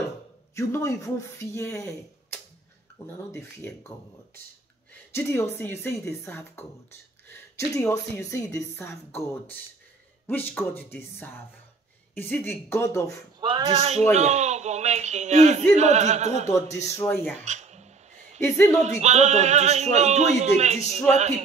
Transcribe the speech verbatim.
You no even fear. Una no dey fear God. Judy also, you say you dey serve God. Judy also, you say you dey serve God. Which God you dey serve? Is it the God of Why destroyer? Is it not the God of destroyer? Is it not the God of destroyer? Do you dey destroy people?